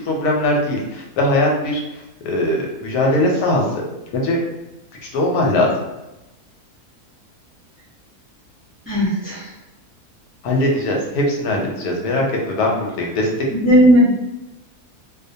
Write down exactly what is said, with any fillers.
problemler değil ve hayat bir e, mücadele sahası. Bence güçlü olman lazım. Evet. Halledeceğiz. Hepsini halledeceğiz. Merak etme, ben buradayım. Destek. Değil mi?